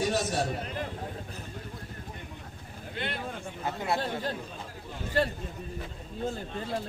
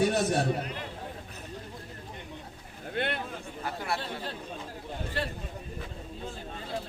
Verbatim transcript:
శ్రీనివాస్ గారు అక్కడ